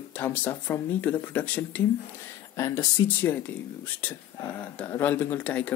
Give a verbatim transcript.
thumbs up from me to the production team. And the C G I they used, uh, the Royal Bengal tiger